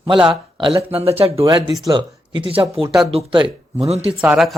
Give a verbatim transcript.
मला अलकनंदाच्या डोळ्यात दिसलं की तिच्या पोटात दुखतंय म्हणून ती चारा खा